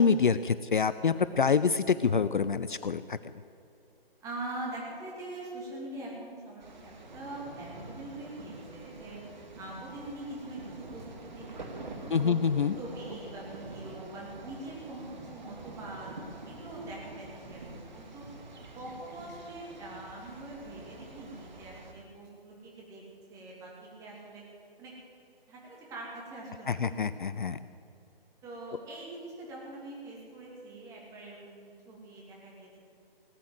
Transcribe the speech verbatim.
মিডিয়ার ক্ষেত্রে আপনি আপনার প্রাইভেসিটা কিভাবে করে ম্যানেজ করে থাকেন? আ দেখা যায় যে সোশ্যাল মিডিয়া এখন সবার কাছে এতটা অ্যাভেইলেবল হয়ে গিয়েছে যে আ প্রতিদিনই কিছু না কিছু পোস্ট করতেই থাকে। হু, হু, হু, হু। ছবি বা ভিডিও বা নিজের কোনো কিছু মতবাদ এগুলো দেখা যায় যে শেয়ার করতে। তো কখনো আসলে আ আমি এভাবে ভেবে দেখিনি যে আসলে পোস্টগুলো কে, কে দেখছে বা কে, কে আসলে মানে থাকে না যে কার কাছে আসলে হ্যাঁ, হ্যাঁ, হ্যাঁ, হ্যাঁ, হ্যাঁ। তো তো এই জিনিসটা যখন আমি ফেস করেছি একবার এরকম ছবি দেখা গিয়েছে